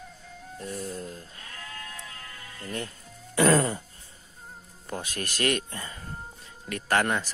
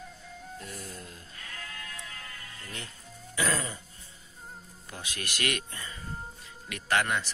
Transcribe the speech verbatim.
uh, ini posisi di tanah.